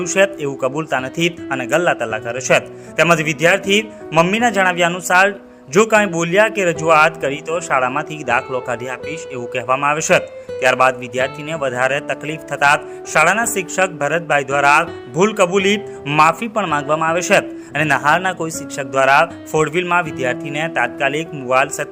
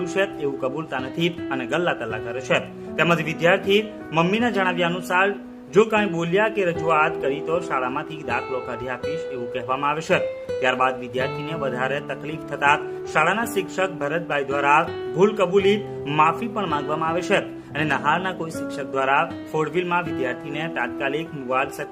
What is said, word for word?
છે એવું કબૂલતા નથી અને ગલ્લા તલ્લા કરે છે. તેમજ વિદ્યાર્થી મમ્મીના જણાવ્યા અનુસાર જો કાંઈ બોલ્યા કે રજૂઆત કરી તો શાળામાંથી દાખલો કાઢી આપીશ એવું કહેવામાં આવે છે. ત્યારબાદ વિદ્યાર્થીને વધારે તકલીફ થતા શાળાના શિક્ષક ભરતભાઈ દ્વારા ભૂલ કબૂલી માફી પણ માંગવામાં આવે છે અને નહારના કોઈ શિક્ષક દ્વારા ફોર વ્હીલમાં વિદ્યાર્થીને તાત્કાલિક મુવાલ